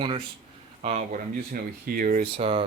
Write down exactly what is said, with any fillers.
owners. Uh, what I'm using over here is a